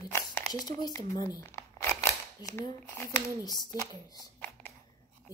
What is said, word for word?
It's just a waste of money. There's not even any stickers.